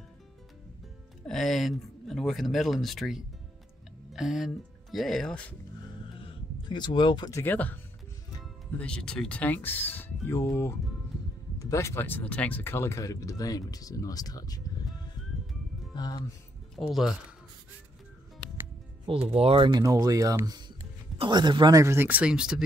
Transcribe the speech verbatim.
and and I work in the metal industry, and yeah, I think it's well put together. There's your two tanks. Your the bash plates in the tanks are colour coded with the van, which is a nice touch. Um, all the all the wiring and all the um, the way they've run everything seems to be